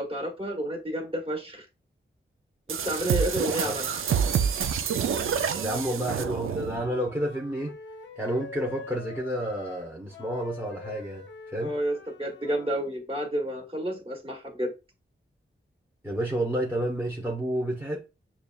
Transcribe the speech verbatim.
لو تعرفها الاغنيه دي جامده فشخ. انت عاملها ايه اخر اغنيه عملها؟ يا عم والله حلو قوي ده. انا لو كده فهمني ايه يعني ممكن افكر زي كده نسمعوها مثلا ولا حاجه يعني فاهم. اه يا اسطى بجد جامده قوي. بعد ما نخلص ابقى اسمعها بجد يا باشا. والله تمام ماشي. طب وبتحب